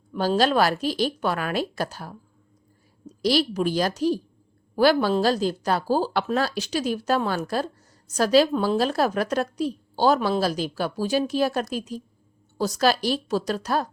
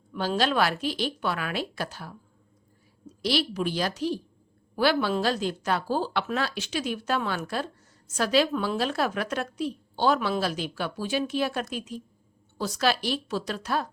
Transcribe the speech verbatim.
मंगलवार की एक पौराणिक कथा। एक बुढ़िया थी। वह मंगल देवता को अपना इष्ट देवता मानकर सदैव मंगल का व्रत रखती और मंगल देव का पूजन किया करती थी। उसका एक पुत्र था